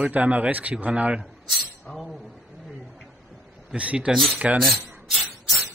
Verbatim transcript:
Oldtimer Rescue Kanal. Das sieht er nicht gerne.